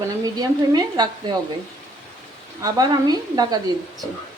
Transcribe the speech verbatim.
মানে মিডিয়াম ফ্লেমে রাখতে হবে। আবার আমি ঢাকা দিয়ে দিচ্ছি।